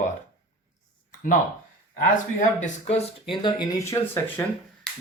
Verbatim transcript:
bar. Now, as we have discussed in the initial section,